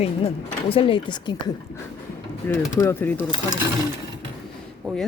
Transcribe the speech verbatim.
있는 오셀레이트 스킨크를 보여드리도록 하겠습니다. 어, 얘는